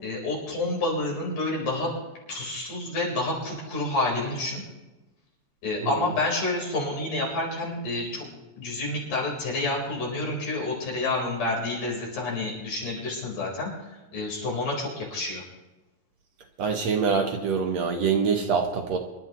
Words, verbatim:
Eee, o ton balığının böyle daha tuzsuz ve daha kupkuru hâlini düşün. Eee, Hı ama hı. ben şöyle somonu yine yaparken, eee, çok cüzi miktarda tereyağı kullanıyorum ki o tereyağının verdiği lezzeti, hani, düşünebilirsin zaten. Eee, somona çok yakışıyor. Ben şeyi merak ediyorum ya, yengeçle ahtapot.